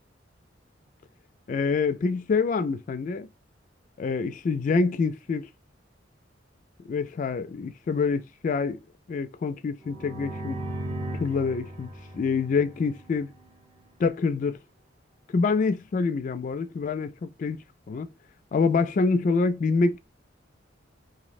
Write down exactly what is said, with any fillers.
Ee, peki şey var mı sende? Ee, işte Jenkins'tir vesaire. İşte böyle C I e, Continuous Integration tool'ları işte e, Jenkins'tir, Docker'dır. Kubernetes söylemeyeceğim bu arada. Kubernetes çok geniş bir konu. Ama başlangıç olarak bilmek